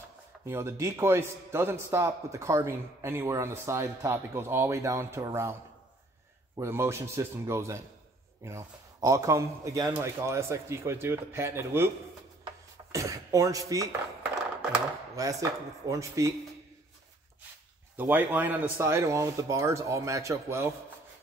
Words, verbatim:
You know, the decoy doesn't stop with the carbine anywhere on the side, the top. It goes all the way down to around where the motion system goes in. You know, all come, again, like all S X decoys do, with the patented loop. Orange feet, you know, elastic with orange feet. The white line on the side along with the bars all match up well.